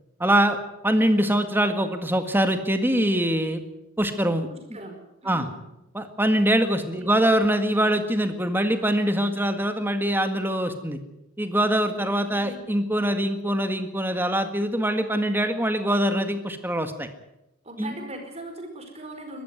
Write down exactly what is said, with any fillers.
అలా పన్నెండు సంవత్సరాలకు ఒకటి ఒకసారొచ్చేది పుష్కరం. పుష్కరం. ఆ! ప పన్నెండు ఏళ్ళకొస్తుంది. గోదావరి నది ఇవాళొచ్చిందనుకోండి, మళ్ళీ పన్నెండు సంవత్సరాల తర్వాత మళ్ళీ అందులో వస్తుంది. ఈ గోదావరి తర్వాత ఇంకో నది, ఇంకో నది, ఇంకో నది అలా తిరుగుతూ మళ్ళీ పన్నెండు ఏళ్ళకి మళ్ళీ గోదావరి నదికి పుష్కరాలొస్తాయి. ఓకే. ఈ అంటే ప్రతి సంవత్సరం పుష్కరం అనేది